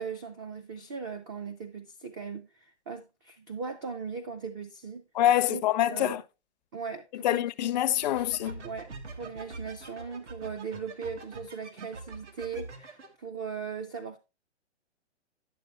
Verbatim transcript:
Euh, je suis en train de réfléchir, euh, quand on était petit, c'est quand même. Enfin, tu dois t'ennuyer quand t'es petit. Ouais, c'est Euh, formateur. ouais, Et t'as l'imagination aussi. ouais, pour l'imagination, pour euh, développer euh, tout ça sur la créativité, pour euh, savoir